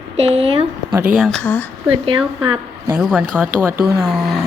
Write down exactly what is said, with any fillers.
แล้วหมดหรือยังคะหมดแล้วครับไหนคุณขวัญขอตรวจดูหน่อย